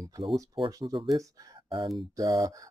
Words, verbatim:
enclosed portions of this, and uh,